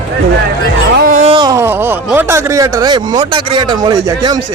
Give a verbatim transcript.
મોટા ક્રિએટર એ મોટા ક્રિએટર મળી ગયા. કેમ છે?